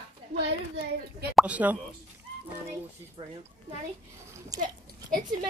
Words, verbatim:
Where did they get? Also. Oh, she's brilliant. Nanny, it's a